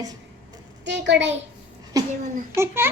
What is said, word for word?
ते कढाई